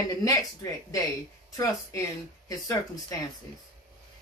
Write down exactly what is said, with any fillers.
and the next day trust in his circumstances.